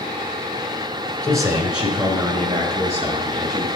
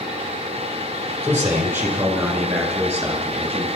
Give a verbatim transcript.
To say, she called Nadia back to her side, and she